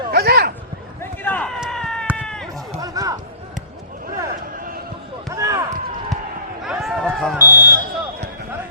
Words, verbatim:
가자! 땡기라! 가자! 그래! 가자! 아하.